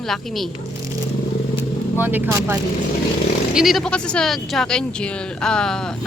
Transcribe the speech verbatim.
Lucky Me. Monday Company. Yun dito po kasi sa Jack and Jill, uh,